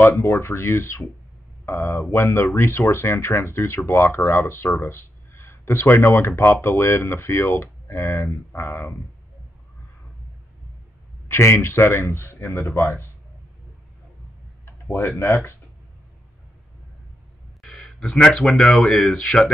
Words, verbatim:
button board for use uh, when the resource and transducer block are out of service. This way no one can pop the lid in the field and um, change settings in the device. We'll hit next. This next window is shutdown.